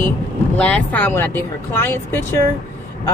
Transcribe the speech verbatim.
last time when I did her client's picture.